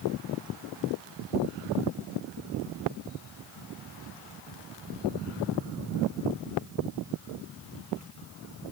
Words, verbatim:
(no speech)